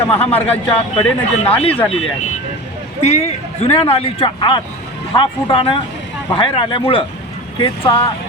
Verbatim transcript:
महामार्गांच्या कडेने जी नाली झालेली आहे ती जुन्या नालीच्या आत दहा फुटानं बाहेर आल्यामुळं केजचा